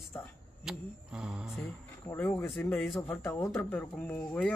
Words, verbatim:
Está. Uh-huh. Ah. Sí, como le digo que si me hizo falta otra, pero como voy a